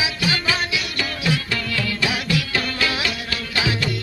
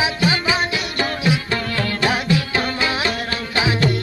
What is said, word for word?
(no speech)